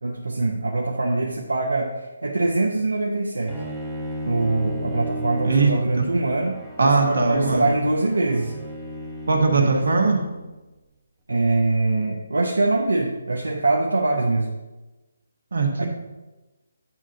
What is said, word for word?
Tipo assim, a plataforma dele você paga é trezentos e noventa e sete. O, a plataforma você paga Eita. durante um ano, você Ah, pode tá, ué. parcelar em doze vezes. Qual que é a plataforma? É, eu acho que é o nome dele. Eu acho que é Ricardo Tavares mesmo. Ah, Aí, então.